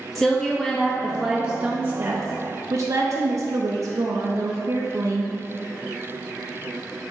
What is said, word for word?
Sylvia went up the flight of stone steps which led to Mister Waite's door a little fearfully.